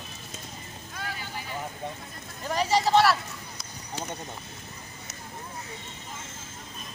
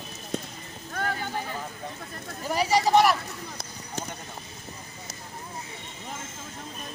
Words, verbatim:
এবার এই যে বলার আমার কাছে দাও।